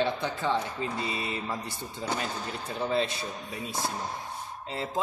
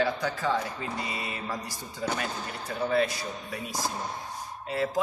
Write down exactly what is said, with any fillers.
per attaccare, quindi mi ha distrutto veramente il diritto e il rovescio, benissimo. E poi